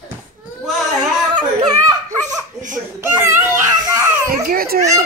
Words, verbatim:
What happened? Hey, give it to her.